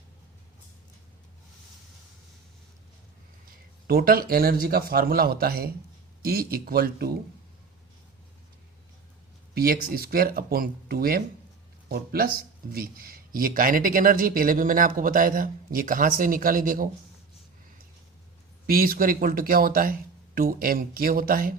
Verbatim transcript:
Total energy का formula होता है E equal to P x square upon two M और प्लस वी। ये काइनेटिक एनर्जी पहले भी मैंने आपको बताया था, ये कहाँ से निकाली देखो, पी स्क्वायर इक्वल टू क्या होता है, टू एम के होता है,